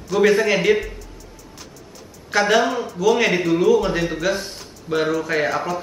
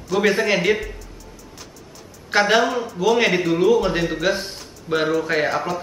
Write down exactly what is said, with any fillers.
Gue biasa ngedit, kadang gue ngedit dulu ngerjain tugas baru kayak upload